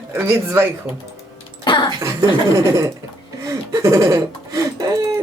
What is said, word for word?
від Звайху.